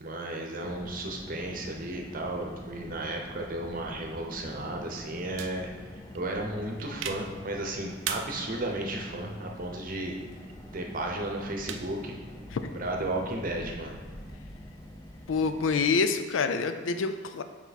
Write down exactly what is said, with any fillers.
Mas é um suspense ali e tal, que na época deu uma revolucionada, assim, é... Eu era muito fã, mas assim, absurdamente fã, a ponto de ter página no Facebook pra The Walking Dead, mano. Pô, conheço, cara. The Walking Dead é um clá-